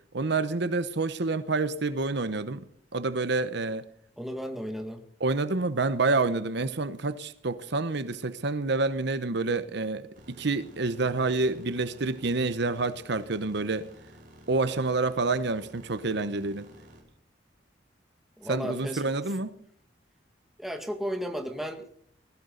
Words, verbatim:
Onun haricinde de Social Empires diye bir oyun oynuyordum. O da böyle e, Onu ben de oynadım. oynadım mı? Ben bayağı oynadım. En son kaç doksan mıydı seksen level mi neydim böyle e, iki ejderhayı birleştirip yeni ejderha çıkartıyordum böyle. O aşamalara falan gelmiştim. Çok eğlenceliydi. Sen Valla uzun süre Fast oynadın mı? ya çok oynamadım. Ben